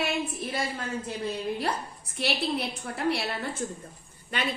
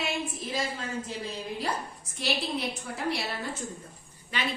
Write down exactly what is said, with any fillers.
Friends, ఈ రోజు మనం చేయబోయే వీడియో స్కేటింగ్ నేర్చుకోవటం ఎలానో చూపిద్దాం. దానికి